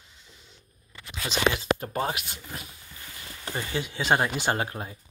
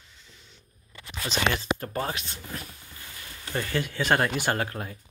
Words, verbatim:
而且还的 box， 对，现现在的颜色那个来。